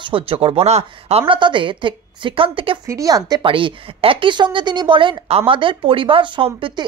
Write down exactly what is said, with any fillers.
সহ্য করব না, আমরা তাদের সেখান থেকে ফিরিয়ে আনতে পারি। একই সঙ্গে তিনি বলেন, আমাদের পরিবার সম্প্রতি